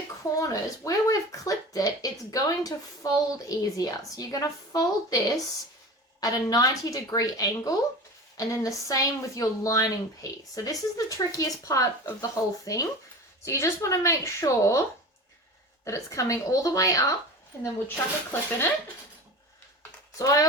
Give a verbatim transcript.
corners, where we've clipped it, it's going to fold easier. So you're going to fold this at a ninety degree angle, and then the same with your lining piece. So this is the trickiest part of the whole thing. So you just want to make sure that it's coming all the way up, and then we'll chuck a clip in it. So I